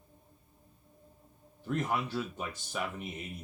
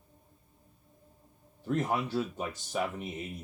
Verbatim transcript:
three hundred, like seventy, eighty